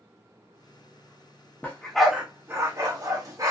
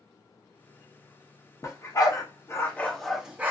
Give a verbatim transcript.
(no speech)